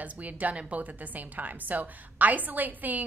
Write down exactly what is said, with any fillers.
as we had done it both at the same time. So isolate things.